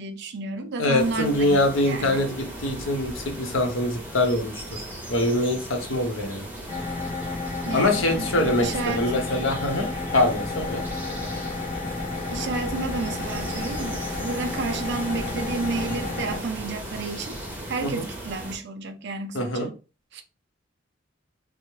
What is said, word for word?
diye düşünüyorum. Zaten Evet, onlar tüm da dünyada gitti yani. internet gittiği için yüksek lisansımız iptal olmuştur. Bölünmeyi saçma olur yani. Ama şey söylemek İş istedim hayatında, mesela. Hı hı. Pardon söyle. iş hayatında da mesela atıyorum. Burada karşıdan beklediğin maili de atamayacakları için Hı herkes hı. kilitlenmiş olacak yani Hı kısaca. hı.